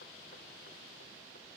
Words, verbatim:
(no speech)